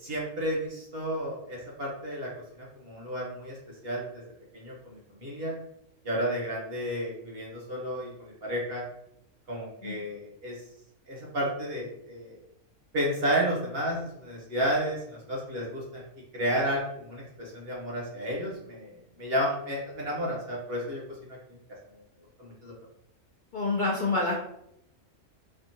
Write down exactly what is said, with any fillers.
Siempre he visto esa parte de la cocina como un lugar muy especial desde pequeño con mi familia y ahora de grande viviendo solo y con mi pareja, como Mm. que es esa parte de, eh, pensar en los demás, en sus necesidades, en las cosas que les gustan y crear algo como una expresión de amor hacia ellos, me me llama me me enamora, o sea, por eso yo cocino aquí en mi casa, me me gusta mucho esa parte. Con razón va la